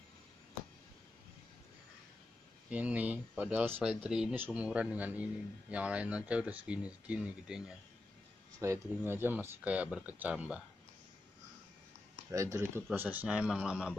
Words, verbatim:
Ini padahal slidery ini seumuran dengan ini, yang lain aja udah segini-segini gedenya. Slidery aja masih kayak berkecambah. Slidery itu prosesnya emang lama banget.